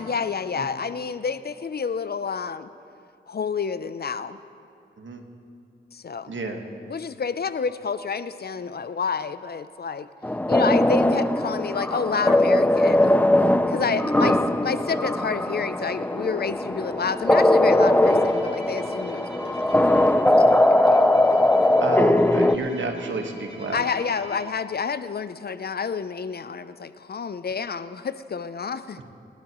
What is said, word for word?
Yeah, yeah, yeah. I mean, they they could be a little um holier than thou. Mhm. So, Yeah. which is great. They have a rich culture. I understand wh- why, but it's like, you know, I, they kept calling me like, "Oh, loud American," because I my my stepdad's hard of hearing, so I we were raised to be really loud. So I'm actually a very loud person, but like they assumed it was because of culture, which is totally wrong. Oh, okay. You naturally speak I loud. ha- yeah, I had to I had to learn to tone it down. I live in Maine now, and everyone's like, "Calm down, what's going on?"